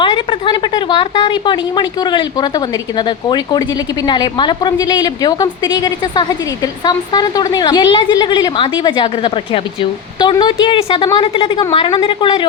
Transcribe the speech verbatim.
വളരെ പ്രധാനപ്പെട്ട ഒരു വാർത്താ അറിയിപ്പാണ് ഈ മണിക്കൂറുകളിൽ പുറത്തു വന്നിരിക്കുന്നത്. കോഴിക്കോട് ജില്ലയ്ക്ക് പിന്നാലെ മലപ്പുറം ജില്ലയിലും രോഗം സ്ഥിരീകരിച്ച സാഹചര്യത്തിൽ സംസ്ഥാനത്തുടനീളം എല്ലാ ജില്ലകളിലും അതീവ ജാഗ്രത പ്രഖ്യാപിച്ചു. തൊണ്ണൂറ്റിയേഴ് ശതമാനത്തിലധികം മരണനിരക്കുള്ള